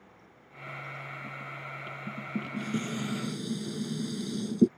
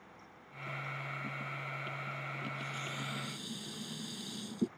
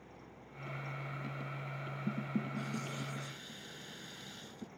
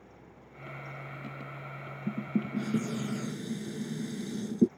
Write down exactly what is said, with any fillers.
(no speech)